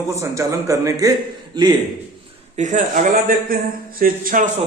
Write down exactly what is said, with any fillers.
को संचालन करने के लिए। ठीक है, अगला देखते हैं शिक्षण